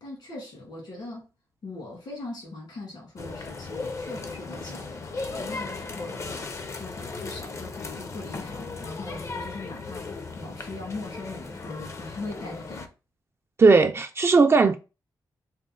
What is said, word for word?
但确实我觉得我非常喜欢看小说的时期确实是在小学，就那个时候就可能是小时候可能就不理他，然后就是哪怕老师要没收你，他还会带着。对，就是我感